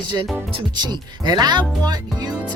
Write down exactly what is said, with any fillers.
to cheat. And I want you to